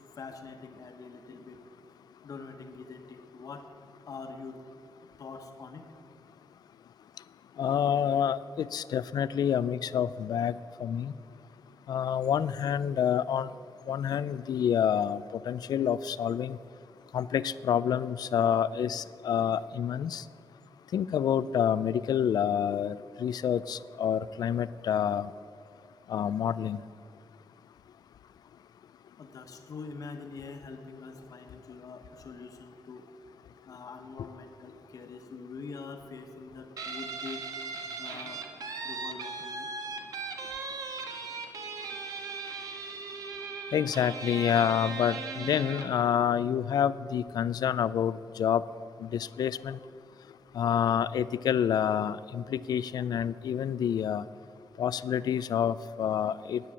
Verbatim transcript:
Fascinating and a little bit donating, isn't it? What are your thoughts on it? Uh, it's definitely a mix of bag for me. Uh, one hand, uh, on one hand, the uh, potential of solving complex problems uh, is uh, immense. Think about uh, medical uh, research or climate uh, uh, modeling. Uh, That's true. Imagine A I helping us find a sol- solution to uh, environmental cares we are facing. That would be uh, revolutionary. Exactly, uh, but then uh, you have the concern about job displacement, uh, ethical uh, implication, and even the uh, possibilities of uh, it